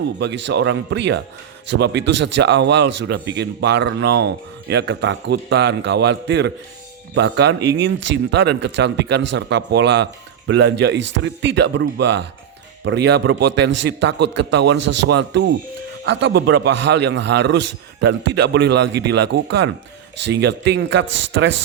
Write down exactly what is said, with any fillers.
bagi seorang pria. Sebab itu sejak awal sudah bikin parno, ya, ketakutan, khawatir, bahkan ingin cinta dan kecantikan serta pola belanja istri tidak berubah. Pria berpotensi takut ketahuan sesuatu atau beberapa hal yang harus dan tidak boleh lagi dilakukan, sehingga tingkat stres